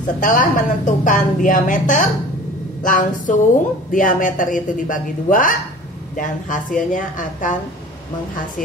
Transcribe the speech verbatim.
Setelah menentukan diameter, langsung diameter itu dibagi dua dan hasilnya akan menghasilkan